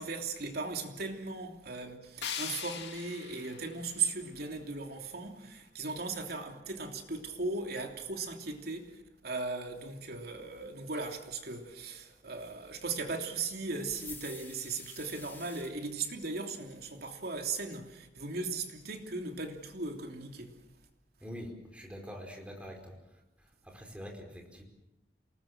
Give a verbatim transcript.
inverse, que les parents ils sont tellement euh, informés et tellement soucieux du bien-être de leur enfant qu'ils ont tendance à faire peut-être un petit peu trop et à trop s'inquiéter. Euh, donc, euh, donc voilà, je pense que euh, je pense qu'il n'y a pas de souci, si c'est tout à fait normal. Et les disputes d'ailleurs sont, sont parfois saines. Il vaut mieux se disputer que ne pas du tout euh, communiquer. Oui, je suis d'accord, je suis d'accord avec toi. Après, c'est vrai qu'effectivement.